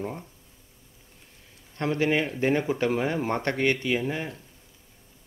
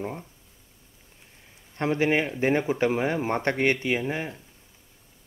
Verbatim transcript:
හැම දිනෙකටම මතකයේ තියෙන